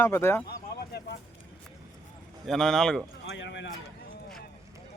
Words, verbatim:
పెద్దయా ఎనభై నాలుగు